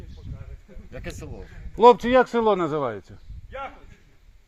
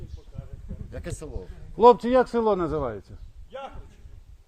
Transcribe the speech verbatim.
Яке село? Хлопці, як село називається?